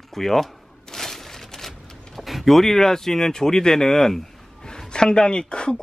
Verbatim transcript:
있고요. 요리를 할 수 있는 조리대는 상당히 크고